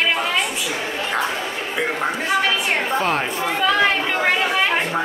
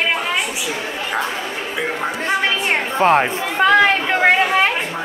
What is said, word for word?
Five. Five. Go right ahead.